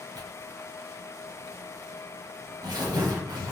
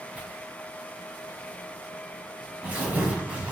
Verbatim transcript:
(no speech)